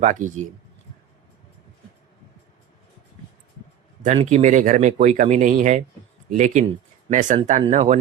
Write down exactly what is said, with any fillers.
कृपा कीजिए। धन की मेरे घर में कोई कमी नहीं है, लेकिन मैं संतान न होने